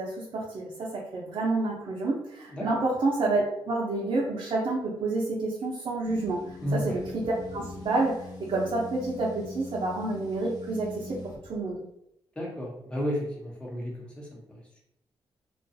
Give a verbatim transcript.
sous-sportive. Ça, ça crée vraiment de l'inclusion. D'accord. L'important, ça va être d'avoir des lieux où chacun peut poser ses questions sans jugement. Ça, c'est le Mmh. critère principal. Et comme ça, petit à petit, ça va rendre le numérique plus accessible pour tout le monde. D'accord. Bah ouais, effectivement, formulé comme ça, ça me paraît su